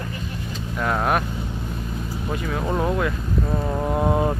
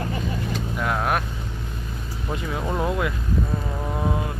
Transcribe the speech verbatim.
자, 보시면 올라오고요. 어,